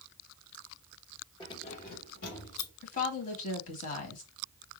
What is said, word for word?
Her father lifted up his eyes.